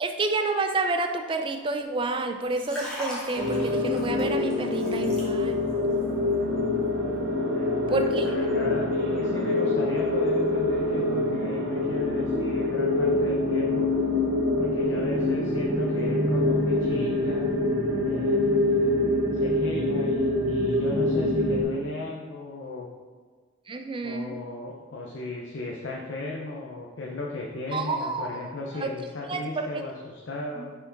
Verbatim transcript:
Es que ya no vas a ver a tu perrito igual, por eso lo pensé, porque dije: "No voy a ver a mi perrita igual". Porque Pero a mí sí me gustaría poder entender qué es lo que él me quiere decir gran parte del tiempo, porque yo a veces siento que él como que chilla, eh, se queja y, y yo no sé si le duele algo o, ujú. o, o si, si está enfermo o qué es lo que No, tiene, o por ejemplo si cuando él tú está tienes triste o porque asustado.